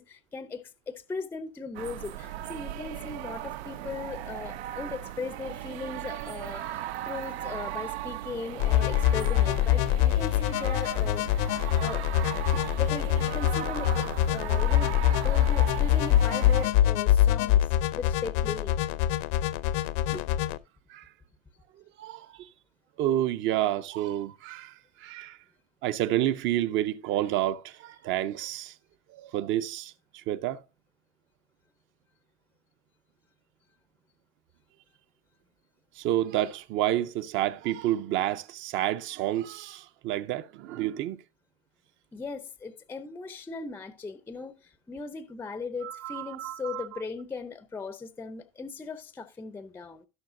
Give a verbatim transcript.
can ex- express them through music. See, you can see a lot of people uh, won't express their feelings uh, through uh, by speaking or expressing it, but we can see their uh, uh, they can we can see them uh, you know they'll be expressing it by their uh, songs which they play. Oh, yeah. So I certainly feel very called out. Thanks for this, Shweta. So that's why the sad people blast sad songs like that, do you think? Yes, it's emotional matching. You know, music validates feelings so the brain can process them instead of stuffing them down.